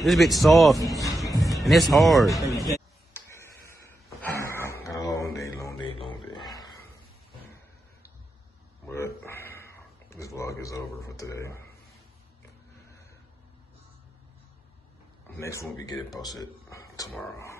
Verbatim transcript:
This bitch soft and it's hard. Got a long day, long day, long day. But this vlog is over for today. Next one will be getting posted tomorrow.